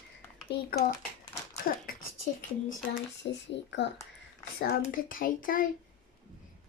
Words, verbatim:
We got cooked chicken slices. We got some potato